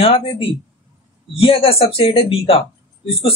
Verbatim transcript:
यहाँ पे भी ये अगर सबसेट है बी का तो इसको